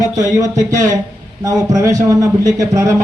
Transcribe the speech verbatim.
ಐವತ್ತಕ್ಕೆ ನಾವು ಪ್ರವೇಶವನ್ನು ಬಿಡಲಿಕ್ಕೆ ಪ್ರಾರಂಭ